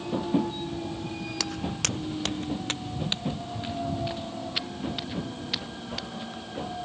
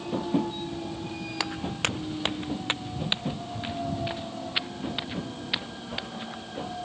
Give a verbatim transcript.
(no speech)